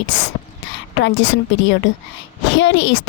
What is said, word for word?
its transition period. Here is